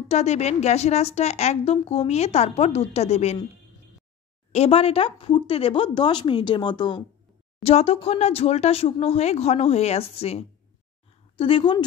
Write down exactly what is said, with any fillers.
দুধটা দেবেন, গ্যাসের আঁচটা একদম কমিয়ে তারপর দুধটা দেবেন। এবার এটা ফুটতে দেব দশ মিনিটের মতো, যতক্ষণ না ঝোলটা শুকনো হয়ে ঘন হয়ে আসছে। তো দেখুন